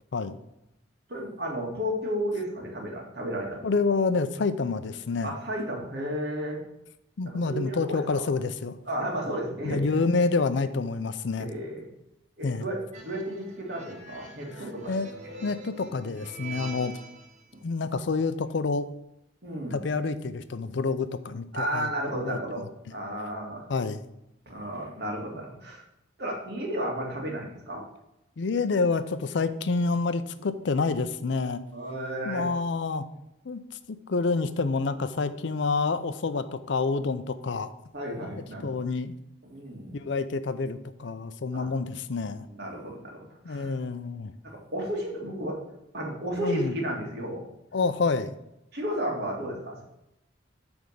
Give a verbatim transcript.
はい。それ、あの、東京ですかね、食べた、食べられたの。これはね、埼玉ですあ、ね。埼玉、へえ。なんかまあでも有名なとこですか？東京からすぐですよ。あ、まあそうですね。有名ではないと思いますね。えー、え、どうや、えどうやって見つけたんですか？ネットとかですかえ、ね。ネットとかでですね、あの、なんかそういうところ、食べうん。歩いている人のブログとか見て、あ、ああ、なるほど、な行ってみようって思っるほど。て。あはい。ーあー、なるほど、なるほど。ただ、家ではあんまり食べないんですか？家ではちょっと最近あんまり作ってないですね。ええ、まあ、作るにしてもなんか最近はお蕎麦とかおうどんとかはいはい、適なるほど。当にうん。湯がいて食べるとかそんなもんあ、ですね。なるほど、なるほど。ええ、なんか、お寿司と僕は、あの、お寿司好きなんうん。ですよ。あ、はい。ヒロさんはどうですか？